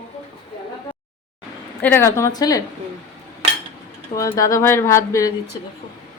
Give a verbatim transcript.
এটা কার তোমার ছেলে? তোমার দাদা ভাইয়ের ভাত বেড়ে দিচ্ছে দেখো।